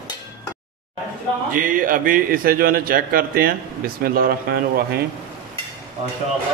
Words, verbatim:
जी अभी इसे जो है ना चेक करते हैं। बिस्मिल्लाहिर्रहमानिर्रहीम। माशाअल्लाह